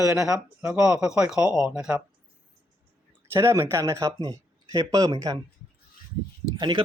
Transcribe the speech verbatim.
เออนะครับแล้วก็ค่อยๆเคาะออกนะครับใช้ได้เหมือนกันนะครับนี่เทปเปอร์เหมือนกันอันนี้ก็